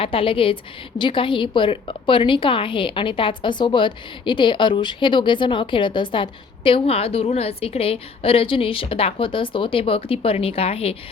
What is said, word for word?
आता लगेच जी काही पर पर्णिका आहे आणि त्याचसोबत इथे अरुष हे दोघेजण खेळत असतात तेव्हा दुरूनच इकडे रजनीश दाखवत असतो ते बघ ती पर्णिका आहे